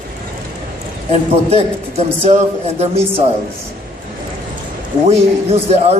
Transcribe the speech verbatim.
and protect themselves and their missiles. We use the